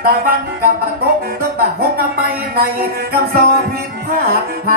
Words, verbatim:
ตะวันกับตกตึกบะหกไปในกำซอผิดพลาด